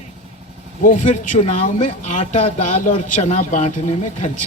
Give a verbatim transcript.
वो फिर चुनाव में आटा दाल और चना बांटने में खर्च